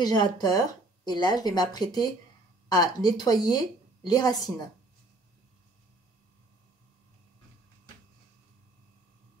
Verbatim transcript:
réfrigérateur et là je vais m'apprêter à nettoyer les racines.